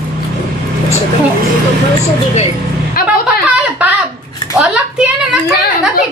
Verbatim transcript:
આ બાપા કાલ પા અલગથી એને નખાય નથી